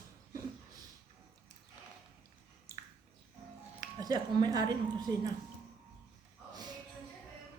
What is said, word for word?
Kasi ako may-ari ng kusina.